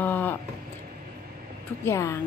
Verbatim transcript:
ทุกอย่าง